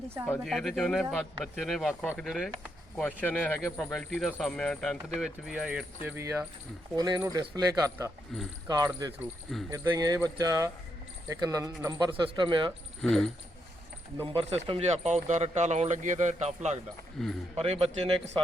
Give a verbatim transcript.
ਇਹਦੇ 'ਚ ਉਹਨੇ ਬੱਚੇ ਨੇ ਵੱਖ-ਵੱਖ ਜਿਹੜੇ ਕੁਐਸਚਨ ਹੈਗੇ ਪ੍ਰੋਬੈਬਿਲਿਟੀ ਦਾ ਸਮ ਹੈ ਟੈਂਥ ਦੇ ਵਿੱਚ ਵੀ ਆ ਏਟਥ 'ਚ ਵੀ ਆ ਉਹਨੇ ਇਹਨੂੰ ਡਿਸਪਲੇ ਕਰਤਾ ਕਾਰਡ ਦੇ ਥਰੂ। ਇੱਦਾਂ ਹੀ ਇਹ ਬੱਚਾ ਇੱਕ ਨੰਬਰ ਸਿਸਟਮ ਆ, ਨੰਬਰ ਸਿਸਟਮ ਜੇ ਆਪਾਂ ਉੱਦਾਂ ਰੱਟਾ ਲਾਉਣ ਲੱਗੀਏ ਤਾਂ ਟਫ ਲੱਗਦਾ, ਪਰ ਇਹ ਬੱਚੇ ਨੇ ਇੱਕ